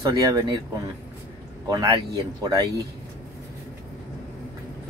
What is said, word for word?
Solía venir con, con alguien por ahí.